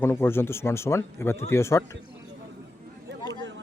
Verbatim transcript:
এখনো পর্যন্ত সমান সমান। এবার তৃতীয় শট।